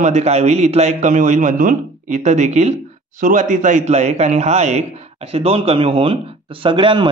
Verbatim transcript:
मध्ये काय होईल, इथला एक कमी होईल मधून इथं देखील सुरुवातीचा इथला एक आणि हा एक असे दोन कमी होऊन सगळ्यांमध्ये